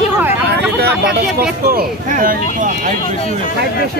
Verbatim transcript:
কি হয় আমরা যখন বাচ্চা দিয়ে বেক করি হ্যাঁ একটু হাইট বেশি হয়ে হাইট বেশি